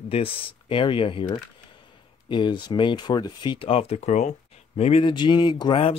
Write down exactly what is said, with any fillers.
this area here is made for the feet of the crow. Maybe the genie grabs